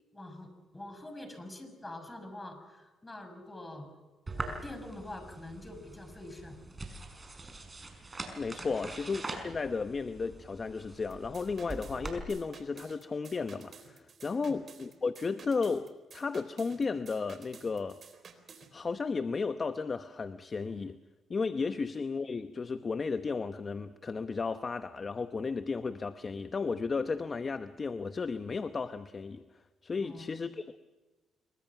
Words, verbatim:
往后往后面长期打算的话，那如果电动的话，可能就比较费事。没错，其实现在的面临的挑战就是这样。然后另外的话，因为电动汽车它是充电的嘛，然后我觉得它的充电的那个好像也没有到真的很便宜。因为也许是因为就是国内的电网可能可能比较发达，然后国内的电会比较便宜，但我觉得在东南亚的电我这里没有到很便宜，所以其哦，实对